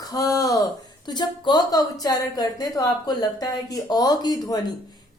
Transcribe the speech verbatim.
ख। तो जब क का उच्चारण करते हैं तो आपको लगता है कि अ की ध्वनि